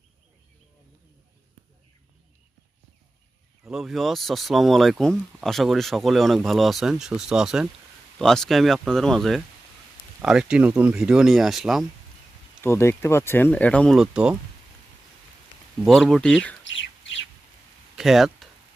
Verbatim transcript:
Hello viewers, আসসালামু আলাইকুম। আশা করি সকলে অনেক ভালো আছেন, সুস্থ আছেন। তো আজকে আমি আপনাদের মাঝে আরেকটি নতুন ভিডিও নিয়ে আসলাম। তো দেখতে পাচ্ছেন এটা মূলত বরবটির ক্ষেত।